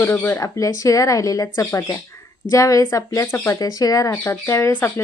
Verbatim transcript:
बरोबर आपल्या शिळ्या राहिलेल्या चपात्या. ज्यावेळेस आपल्या चपात्या शिळ्या राहतात त्यावेळेस आपल्या